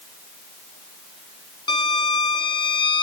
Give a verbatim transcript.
(no speech)